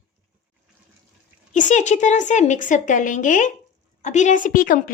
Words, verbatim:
इसे अच्छी तरह से मिक्सअप कर लेंगे। अभी रेसिपी कंप्लीट